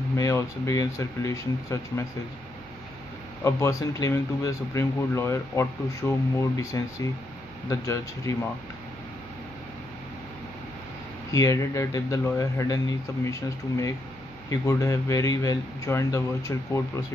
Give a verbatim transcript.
may also begin circulation such message. A person claiming to be a Supreme Court lawyer ought to show more decency, the judge remarked. He added that if the lawyer had any submissions to make, he could have very well joined the virtual court proceedings.